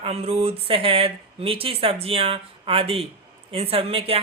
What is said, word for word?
अमरूद, शहद, मीठी सब्जियां आदि, इन सब में क्या